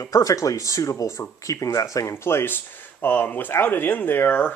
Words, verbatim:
perfectly suitable for keeping that thing in place. Um, without it in there,